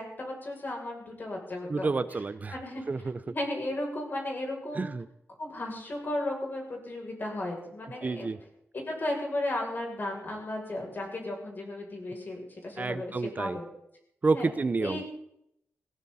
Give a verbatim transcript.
একটা বাচ্চা হইছে আমার দুই টা বাচ্চা হইতো। দুই টা বাচ্চা লাগবে। মানে হ্যাঁ, এরকম মানে এরকম খুব হাস্যকর রকমের প্রতিযোগিতা হয়। মানে জি, এ জি। এটা তো একেবারে আল্লাহর দান। আল্লাহ যা যাকে যখন যেভাবে দিবে সে সেটা সেভাবে একদম সে তাই। পাবে। হ্যাঁ, প্রকৃতির এই নিয়ম।